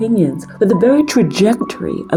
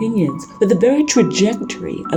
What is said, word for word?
opinions, but the very trajectory of